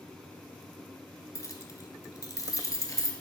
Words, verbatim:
(no speech)